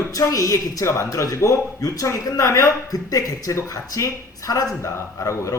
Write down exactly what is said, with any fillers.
요청에 의해 객체가 만들어지고 요청이 끝나면 그때 객체도 같이 사라진다 라고 여러분